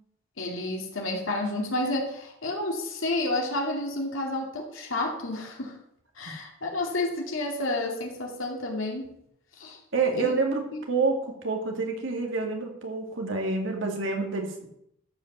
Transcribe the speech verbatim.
Eles também ficaram juntos, mas eu, eu não sei, eu achava eles um casal tão chato. Eu não sei se tu tinha essa sensação também. É, eu lembro pouco, pouco, eu teria que rever, eu lembro pouco da Ever, mas lembro deles